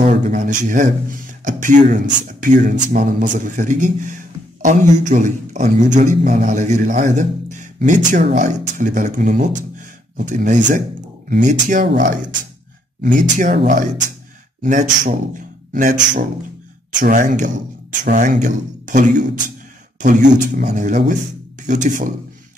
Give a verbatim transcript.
are بمعنى شهاب. appearance appearance معنى المظهر الخارجي. unusually unusually بمعنى على غير العادة. meteorite خلي بالك من النطق نطق النيزك. meteorite meteorite. natural natural. triangle triangle. pollute pollute بمعنى يلوث. beautiful